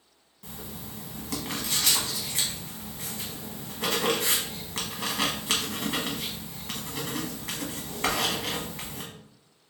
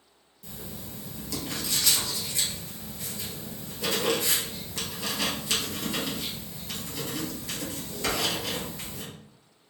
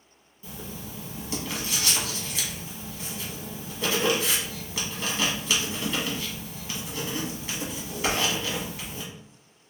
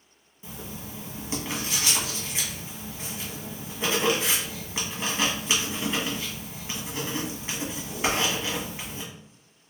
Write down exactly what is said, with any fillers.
(no speech)